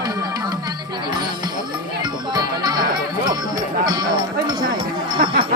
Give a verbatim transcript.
ไม่ใช่